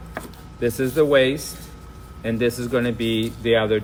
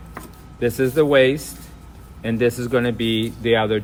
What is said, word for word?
This is the waist, and this is going to be the other